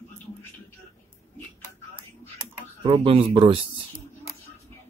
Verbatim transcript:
Пробуем сбросить.